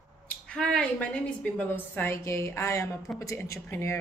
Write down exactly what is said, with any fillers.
Hi, my name is Bimbalo Saige. I am a property entrepreneur